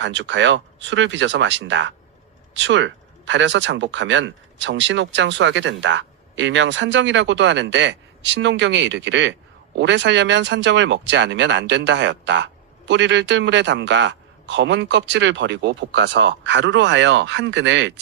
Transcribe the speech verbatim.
반죽하여 술을 빚어서 마신다. 출, 달여서 장복하면 정신옥장수하게 된다. 일명 산정이라고도 하는데 신농경에 이르기를 오래 살려면 산정을 먹지 않으면 안 된다 하였다. 뿌리를 뜰물에 담가 검은 껍질을 버리고 볶아서 가루로 하여 한 근을